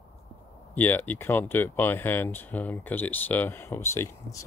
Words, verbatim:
Yeah, you can't do it by hand because um, it's uh, obviously it's